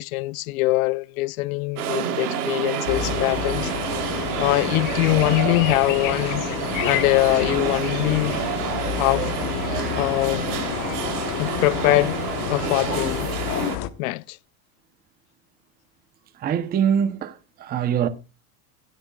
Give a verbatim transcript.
conversations, your listening with experiences patterns. Uh, it you only have one, and uh, you only have uh, prepared uh, for the match. I think uh, you're